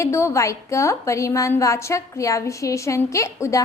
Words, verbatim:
दो वाक्य परिमाणवाचक क्रिया विशेषण के उदाहरण